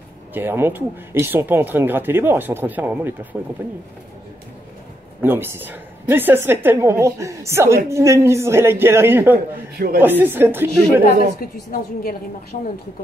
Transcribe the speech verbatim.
Il y a vraiment tout. Et ils sont pas en train de gratter les bords, ils sont en train de faire vraiment les plafonds et compagnie. Non mais c'est ça. Mais ça serait tellement bon, ça redynamiserait la galerie. Oh, ce serait un truc de jeu. Parce que tu sais, dans une galerie marchande, un truc